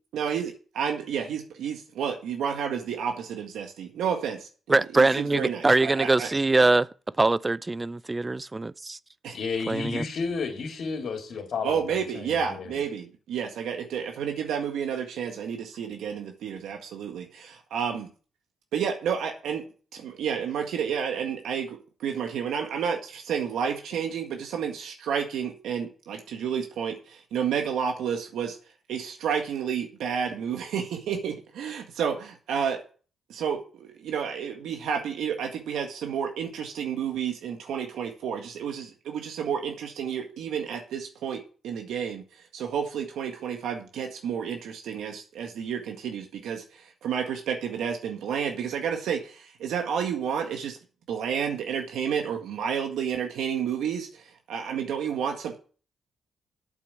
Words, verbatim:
No, he's I'm yeah he's he's well Ron Howard is the opposite of zesty. No offense, Bra- he, Brandon, you nice. are you going to go I, I, see uh, Apollo thirteen in the theaters when it's yeah, playing you, you should you should go see Apollo. Oh, maybe thirteen, yeah, yeah, maybe yes. I got if, if I'm going to give that movie another chance, I need to see it again in the theaters. Absolutely. Um, but yeah, no, I and yeah, and Martina, yeah, and I agree with Martina. When I'm I'm not saying life changing, but just something striking. And like to Julie's point, you know, Megalopolis was a strikingly bad movie. so, uh, so you know, it'd be happy. I think we had some more interesting movies in twenty twenty-four. It just it was just, it was just a more interesting year, even at this point in the game. So hopefully, twenty twenty-five gets more interesting as as the year continues. Because from my perspective, it has been bland. Because I got to say, is that all you want? Is just bland entertainment or mildly entertaining movies? Uh, I mean, don't you want some